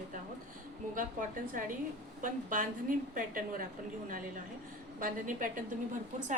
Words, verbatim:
घेत आहोत मुगा कॉटन साडी पण बांधणी पॅटर्नवर आपण घेऊन आलेलो आहे। बांधणी पॅटर्न तुम्ही भरपूर